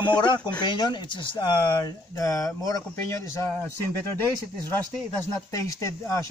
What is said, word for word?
Mora Companion. It's just, uh, the Mora Companion is uh, seen better days. It is rusty. It has not tasted uh,